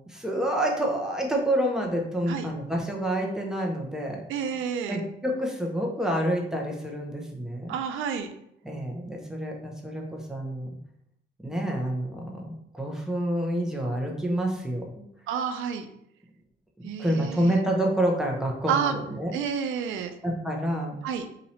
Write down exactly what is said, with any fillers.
すごい遠いところまで、とんはい。あの、場所が空いてないので、えええええ結え。局すごく歩いたりするんですね。あ、はい。ええ、で、それあ、それこそあの、ね、あの、ごふん以上歩きますよ。ああ、はい。車止めへえ。たところから学校まああ、でね。ええ。だからはい。